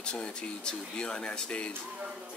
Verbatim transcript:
Opportunity to be on that stage,